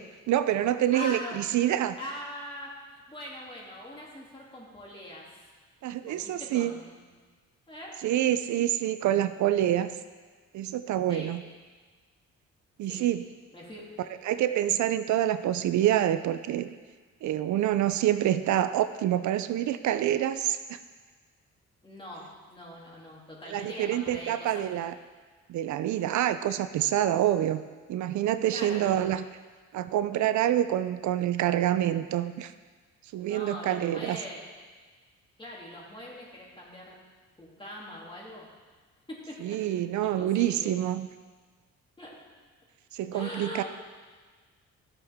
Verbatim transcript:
No, pero no tenés Ah, electricidad. ah, bueno, bueno, un ascensor con poleas, Ah, tipo, eso ¿viste? sí, Con, ¿eh? sí, sí, sí, con las poleas. Eso está bueno. Sí, Y sí, sí, me fui. por- hay que pensar en todas las posibilidades porque eh, uno no siempre está óptimo para subir escaleras No, no, no, no, en las totalmente, y diferentes aparte hay etapas de cosas. la, de la vida. Ah, hay cosas pesadas, obvio. Imagínate yendo a, Claro, las- a comprar algo y con, con el cargamento, subiendo no, te escaleras. puede. Claro, y los muebles, ¿querés cambiar tu cama o algo? Sí, no, Imposible. durísimo. Se complica.